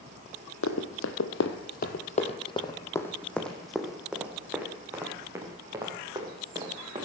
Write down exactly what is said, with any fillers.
(no speech)